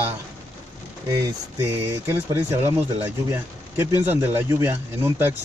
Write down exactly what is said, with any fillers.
Este, ¿qué les parece si hablamos de la lluvia? ¿Qué piensan de la lluvia en un taxi?